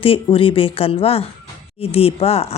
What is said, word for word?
ಉರಿಬೇಕಲ್ವಾ ಈ ದೀಪ.